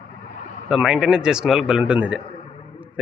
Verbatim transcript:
So maintenance చేసుకునే వాళ్ళకి bell ఉంటుంది ఇది.